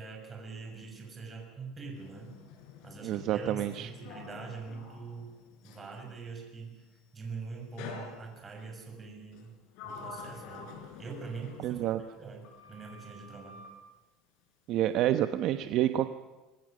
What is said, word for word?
aquele objetivo seja cumprido, né? Mas acho que ter essa Exatamente. flexibilidade é muito válida e acho que diminui um pouco a, a carga sobre o processo, né? Eu, para mim, funciona muito Exato. bem na minha rotina de trabalho. E é, é exatamente. E aí, qual-